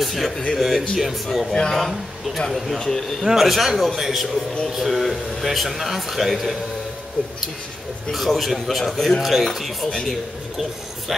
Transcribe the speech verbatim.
via uh, I M-voorband ja. ja. ja. Maar er zijn wel mensen, bijvoorbeeld uh, ik ben zijn naam vergeten. Die gozer die was ook heel creatief en die, die kon